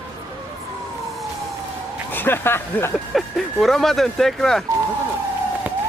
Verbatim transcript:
Vuramadım tekrar.